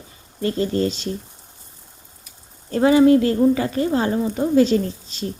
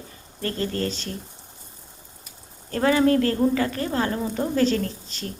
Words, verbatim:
রেখে দিয়েছি। এবার আমি বেগুনটাকে ভালো মতো ভেজে নিচ্ছি।